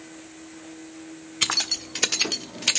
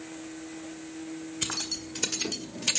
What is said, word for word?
(no speech)